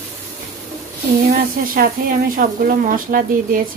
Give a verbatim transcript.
চিংড়ি মাছের সাথেই আমি সবগুলো মশলা দিয়ে দিয়েছি।